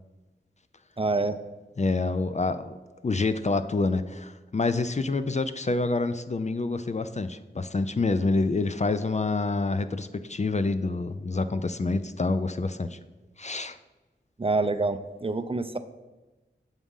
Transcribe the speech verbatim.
Ah, é. É, o, a- o jeito que ela atua, né? Mas esse último episódio que saiu agora nesse domingo eu gostei bastante. Bastante mesmo. Ele, ele faz uma retrospectiva ali do- dos acontecimentos e tal. Eu gostei bastante. Ah, legal. Eu vou começar.